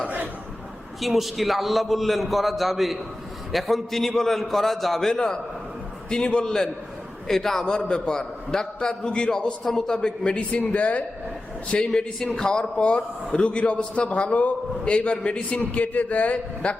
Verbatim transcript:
কি মুশকিল, আল্লাহ বললেন করা যাবে, এখন তিনি বলেন করা যাবে না। তিনি বললেন এটা আমার ব্যাপার। ডাক্তার রুগীর অবস্থা মোতাবেক মেডিসিন দেয়, সেই মেডিসিন খাওয়ার পর রুগীর অবস্থা ভালো, এইবার মেডিসিন কেটে দেয়।